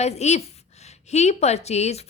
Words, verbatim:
As if he purchased